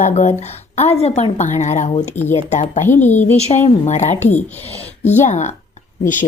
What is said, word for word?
स्वागत. आज आपण पाहणार आहोत इयत्ता पहिली विषय मराठी या विषय